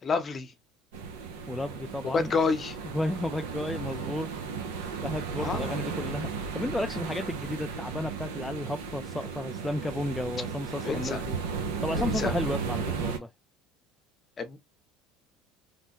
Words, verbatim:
لافلي ولافلي طبعا وباد جاي وباد جاي مظبوط. بهت برضه آه. الاغاني دي كلها. طب انت مالكش في الحاجات الجديده التعبانه بتاعت العيال الهفه الساقطه اسلام كابونجا وعصام صاصا والناس دي؟ طب عصام صاصا حلو يطلع على فكره والله.